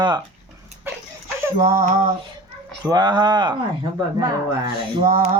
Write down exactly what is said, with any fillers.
स्वाहा स्वाहा स्वाहा